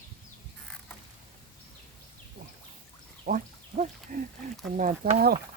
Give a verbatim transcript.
โอ้ยโอ้ยขนาดเจ้า